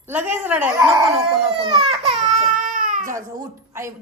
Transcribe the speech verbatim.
लगेच रडायला नको नको नको नको जा जा उठ आई